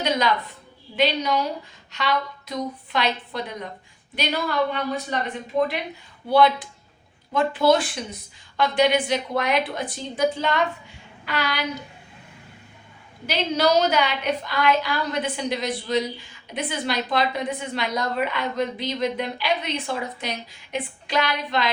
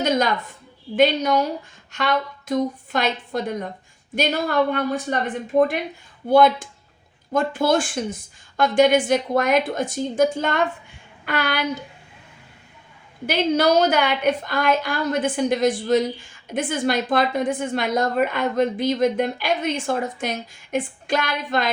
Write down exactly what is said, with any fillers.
the love. They know how to fight for the love. They know how, how much love is important, what what portions of that is required to achieve that love, and they know that if I am with this individual, this is my partner, this is my lover, I will be with them. Every sort of thing is clarified